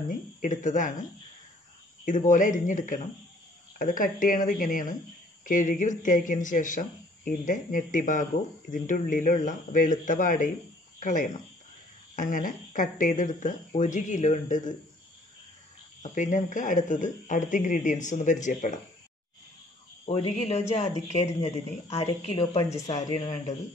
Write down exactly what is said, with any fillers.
എടുത്തതാണ്. ഇതുപോലെ അരിഞ്ഞെടുക്കണം. അത് കട്ട് ചെയ്യണത് ഇങ്ങനെയാണ്. കഴുകി വൃത്തിയാക്കിയതിന് ശേഷം ഇതിൻ്റെ ഞെട്ടിഭാഗവും ഇതിൻ്റെ ഉള്ളിലുള്ള വെളുത്ത പാടയും കളയണം. അങ്ങനെ കട്ട് ചെയ്തെടുത്ത് ഒരു കിലോ ഉണ്ട് ഇത്. അപ്പോൾ ഇനി നമുക്ക് അടുത്തത് അടുത്ത ഇൻഗ്രീഡിയൻസ് ഒന്ന് പരിചയപ്പെടാം. ഒരു കിലോ ജാതിക്ക അരിഞ്ഞതിന് അര കിലോ പഞ്ചസാരയാണ് വേണ്ടത്.